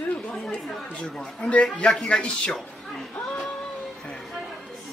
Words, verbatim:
じゅうごえんですよ。じゅうごえん。ほんで焼きが一升。